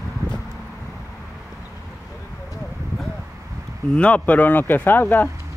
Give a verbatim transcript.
No, pero en lo que salga.